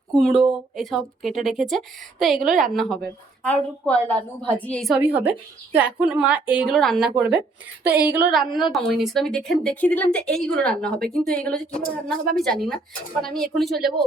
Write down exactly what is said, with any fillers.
কুমড়ো এসব কেটে রেখেছে, তো এগুলোই রান্না হবে। আর কয়লা আলু ভাজি এইসবই হবে। তো এখন মা এইগুলো রান্না করবে। তো এইগুলো রান্নার সময় নিয়েছিল, আমি দেখে দেখিয়ে দিলাম যে এইগুলো রান্না হবে, কিন্তু এইগুলো যে কীভাবে রান্না হবে আমি জানি না, কারণ আমি এখনই চলে যাবো